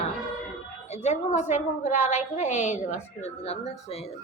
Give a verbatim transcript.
যেরকম আছে এরকম করে আড়াই করে এই যে বাস করে দিলাম, দেখছো?